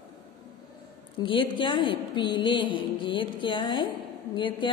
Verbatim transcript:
गेंद क्या है? पीले हैं। गेंद क्या है? गेंद क्या